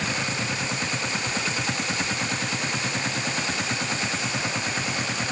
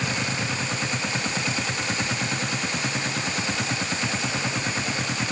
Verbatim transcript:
(no speech)